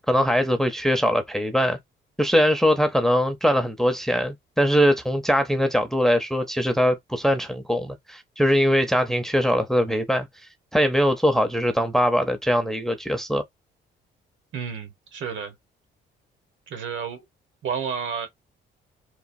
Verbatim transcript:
可能孩子会缺少了陪伴。就虽然说他可能赚了很多钱，但是从家庭的角度来说，其实他不算成功的，就是因为家庭缺少了他的陪伴，他也没有做好就是当爸爸的这样的一个角色。嗯，是的，就是往往